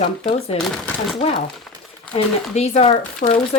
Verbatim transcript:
dump those in as well. And these are frozen